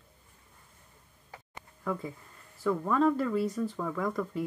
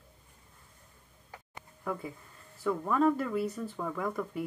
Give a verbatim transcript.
Okay, so one of the reasons why wealth of nature